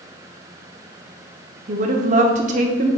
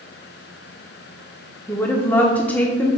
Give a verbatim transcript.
He would have loved to take them